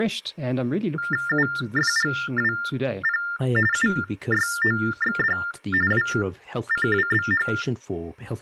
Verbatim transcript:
refreshed, and I'm really looking forward to this session today. I am too, because when you think about the nature of healthcare education for health